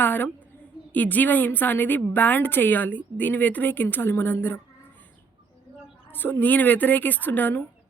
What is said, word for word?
ప్రకారం ఈ జీవహింస అనేది బ్యాన్ చేయాలి, దీన్ని వ్యతిరేకించాలి మనందరం. సో నేను వ్యతిరేకిస్తున్నాను.